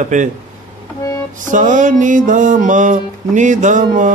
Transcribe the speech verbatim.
पे सा नि ध म नि ध म